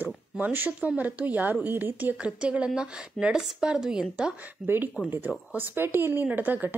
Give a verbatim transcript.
ಭಕ್ತರು ಮನುಷ್ಯತ್ವ ಮರೆತು ಯಾರು ಈ ರೀತಿಯ ಕೃತ್ಯಗಳನ್ನ ನಡೆಸಬಾರದು ಅಂತ ಬೇಡಿಕೊಂಡಿದ್ರು. ಹೊಸಪೇಟೆಯಲ್ಲಿ ನಡೆದ ಘಟನೆ